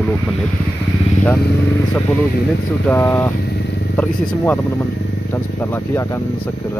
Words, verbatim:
sepuluh menit, dan sepuluh unit sudah terisi semua teman-teman, dan sebentar lagi akan segera